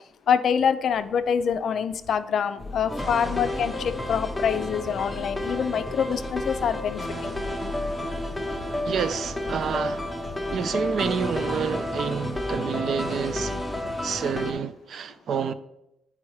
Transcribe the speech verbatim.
A tailor can advertise it on Instagram. A farmer can check crop prices and online. Even micro businesses are benefiting. Yes, uh, you've seen many women in the villages selling home